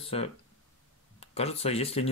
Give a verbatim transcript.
кажется, если не